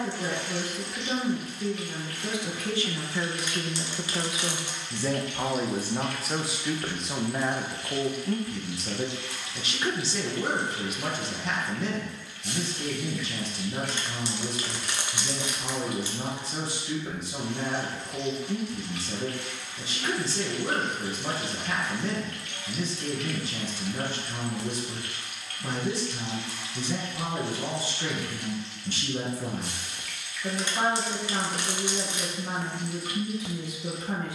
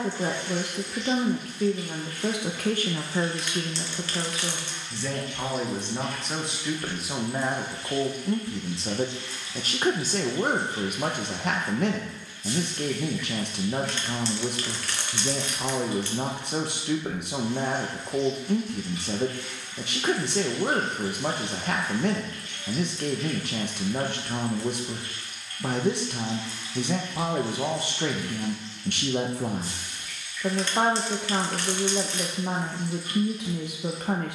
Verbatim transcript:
That was the predominant feeling on the first occasion of her receiving a proposal. His Aunt Polly was knocked so stupid and so mad at the cold impudence of it that she couldn't say a word for as much as a half a minute, and this gave him a chance to nudge Tom and whisper. His Aunt Polly was knocked so stupid and so mad at the cold impudence of it that she couldn't say a word for as much as a half a minute, and this gave him a chance to nudge Tom and whisper. By this time, his Aunt Polly was all straight again, and she let fly. From the father's account of the relentless manner in which mutineers were punished